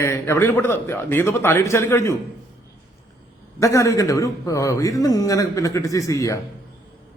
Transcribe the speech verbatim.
എവിടെയെങ്കിലും പോയിട്ട് നീന്തപ്പോ തലയിടിച്ചാലും കഴിഞ്ഞു. ഇതൊക്കെ ആലോചിക്കണ്ടേ? ഒരു ഇരുന്ന് ഇങ്ങനെ പിന്നെ ക്രിട്ടിസൈസ് ചെയ്യുക.